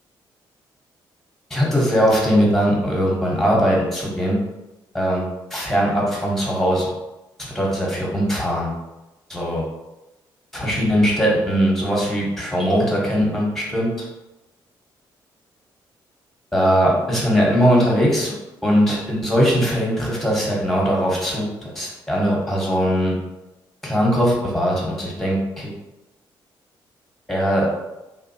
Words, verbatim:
Ich hatte sehr oft den Gedanken, irgendwann arbeiten zu gehen, ähm, fernab von zu Hause. Das bedeutet sehr viel umfahren. So verschiedenen Städten, sowas wie Promoter kennt man bestimmt. Da ist man ja immer unterwegs und in solchen Fällen trifft das ja genau darauf zu, dass die andere Person 'n klaren Kopf bewahrt und sich denkt: „Okay“ er